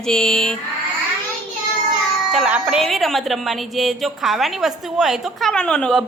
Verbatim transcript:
જે ચાલો આપણે એવી રમત રમવાની જે જો ખાવાની વસ્તુ હોય તો ખાવાનું